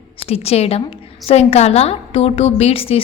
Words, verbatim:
Stitch చేయడం. So ఇంకా అలా టూ టూ బీడ్స్ తీసుకు